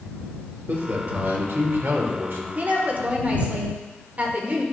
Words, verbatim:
Since that time, two counterforces. You know what's going nicely? At the Union